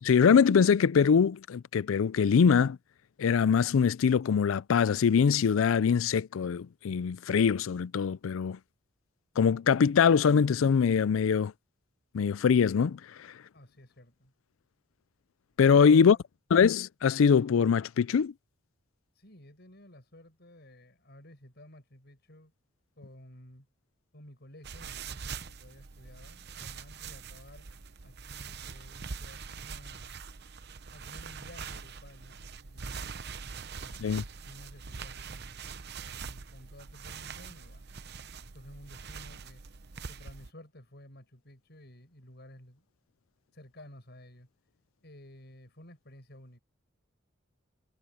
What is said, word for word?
Sí, realmente pensé que Perú, que Perú, que Lima era más un estilo como La Paz, así bien ciudad, bien seco y frío sobre todo, pero como capital usualmente son medio, medio, medio frías, ¿no? Así es cierto. Pero, ¿y vos una vez has ido por Machu Picchu? Sí, he tenido la suerte de haber visitado Machu Picchu con, con mi colegio, en el colegio en el que todavía estudiaba. Bueno, antes de acabar, aquí se hizo una, a tener un viaje grupal, ¿no? Y, Sí. y fuimos de ese viaje con, con, con toda la tripulación y bueno, escogimos un destino que, que para mi suerte fue Machu Picchu y, y lugares cercanos a ello. Eh, fue una experiencia única.